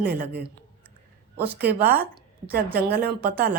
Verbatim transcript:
लगे। उसके बाद जब जंगल में पता